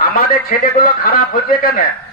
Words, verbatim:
আমাদের ছেলেগুলো খারাপ হচ্ছে কেন?